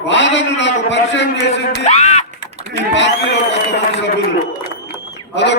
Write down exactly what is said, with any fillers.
వాళ్ళను నాకు పరిచయం చేసింది ఈ పార్టీలో కొంతమంది సభ్యులు. అదొక